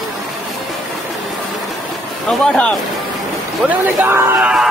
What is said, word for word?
เอาว่าทำโอ้ยมันเลยก้า